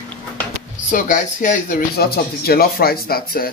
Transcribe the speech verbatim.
So guys, here is the result of the jollof rice that uh,